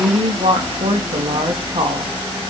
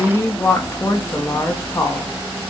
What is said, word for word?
Amy walked towards the large hall.